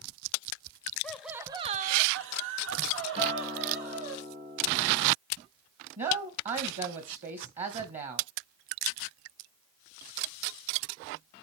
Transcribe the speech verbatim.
No, I'm done with space as of now.